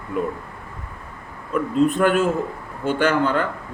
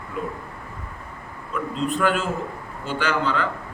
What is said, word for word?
Load. और दूसरा जो होता है हमारा